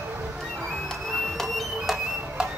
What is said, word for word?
(no speech)